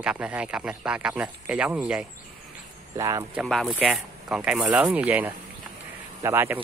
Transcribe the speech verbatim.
cặp nè, hai cặp nè, ba cặp nè, cây giống như vậy là một trăm ba mươi k. Còn cây mà lớn như vậy nè là ba trăm